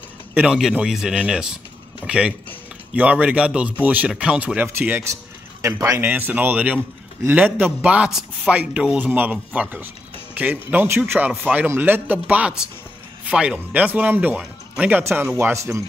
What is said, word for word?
It don't get no easier than this, okay? You already got those bullshit accounts with F T X and Binance and all of them. Let the bots fight those motherfuckers, okay? Don't you try to fight them. Let the bots fight them. That's what I'm doing. I ain't got time to watch them